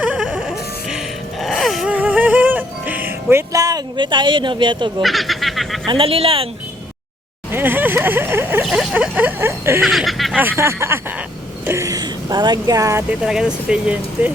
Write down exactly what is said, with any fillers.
Wait lang. Wait tayo yun, no? Biatog, oh. Sandali lang. Parang gati talaga sa pasyente.